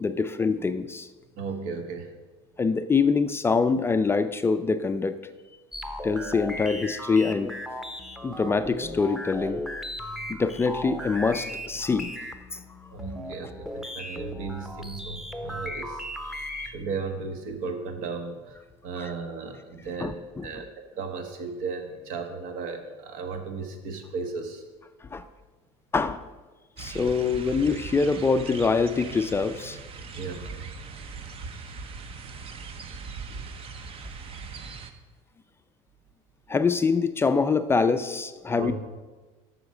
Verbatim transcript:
the different things. Okay, okay. And the evening sound and light show they conduct tells the entire history and dramatic storytelling. Definitely a must see. Okay, okay. Definitely will be visiting so nowadays. Today I want to visit Kolkata, uh, then uh, Ekka Masjid, then Charminar. I, I want to visit these places. So when you hear about the royalty preserves, Yeah. have you seen the Chamahala Palace? Have you? No,